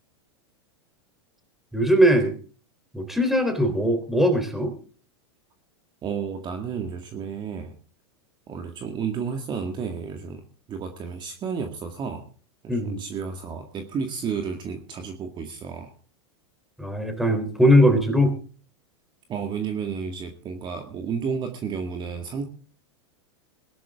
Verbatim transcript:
요즘에 뭐 취미생활 같은 거 뭐, 뭐 하고 있어? 어, 나는 요즘에 원래 좀 운동을 했었는데 요즘 요가 때문에 시간이 없어서 요즘 음. 집에 와서 넷플릭스를 좀 자주 보고 있어. 아, 약간 보는 거 위주로? 어, 왜냐면은 이제 뭔가 뭐 운동 같은 경우는 상,